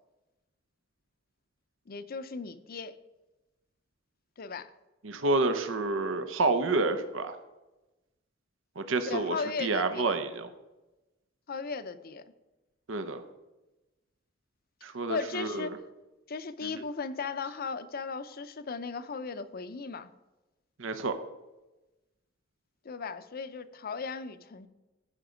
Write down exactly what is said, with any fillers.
也就是你爹，对吧？你说的是皓月是吧？我这次我是 D M 了已经。皓月的爹。对的。说的是。这是这是第一部分加到皓、嗯、加到诗诗的那个皓月的回忆嘛？没错。对吧？所以就是陶阳与陈。